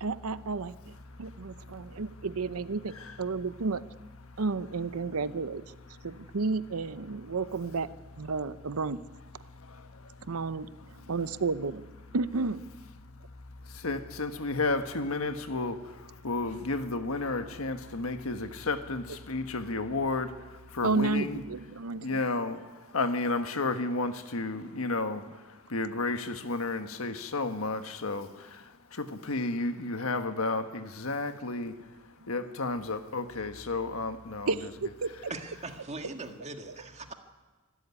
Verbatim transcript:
I, I, I like it. It was fun. It, it did make me think a little bit too much. Um, and congratulations, Triple P, and welcome back, uh, Abroni. Come on on the scoreboard. since, since we have two minutes, we'll we'll give the winner a chance to make his acceptance speech of the award for oh, winning. You know, I mean, I'm sure he wants to, you know, be a gracious winner and say so much. So, Triple P, you, you have about exactly, yep, time's up. Okay, so, um, no, I'm just kidding. Wait a minute.